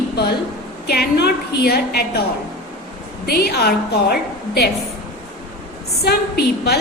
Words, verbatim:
people cannot hear at all. They are called deaf. Some people